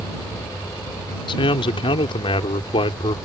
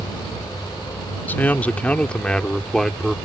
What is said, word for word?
Sam's account of the matter, replied Perkins.